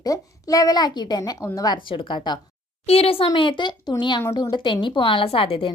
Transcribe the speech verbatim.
ഇട്ട് ലെവലാക്കിയിട്ട് തന്നെ ഒന്ന് വരച്ചെടുക്കാം കേട്ടോ. ഈ ഒരു സമയത്ത് തുണി അങ്ങോട്ടും ഇങ്ങോട്ട് തെന്നി പോകാനുള്ള സാധ്യതയുണ്ട്.